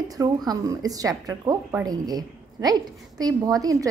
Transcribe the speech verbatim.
Through हम इस chapter को पढ़ेंगे, राइट। तो ये बहुत ही इंटरेस्टिंग